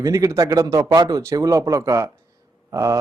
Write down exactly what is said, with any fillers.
వినికిడి తగ్గడంతో పాటు చెవి లోపల ఒక